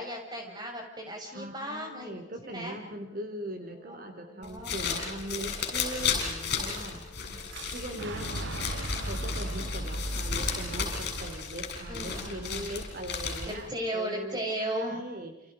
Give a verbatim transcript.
อยากแต่งหน้าแบบเป็นอาชีพบ้างอะไรอย่างนี้ก็แต่งหน้าคนอื่นแล้วก็อาจจะทำเสริมทำมือที่ที่กันนะเขาก็จะมีแต่ละทำเล็บกันเนาะแต่งเล็บทำเล็บเล็บอะไรอย่างเงี้ยเล็บเจลเล็บเจล